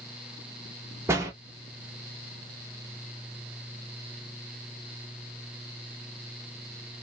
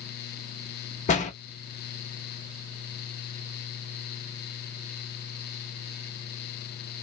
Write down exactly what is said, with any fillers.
(no speech)